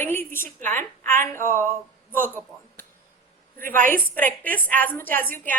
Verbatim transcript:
we should plan and uh, work upon. Revise, practice as much as you can.